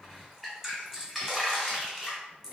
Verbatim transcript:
(no speech)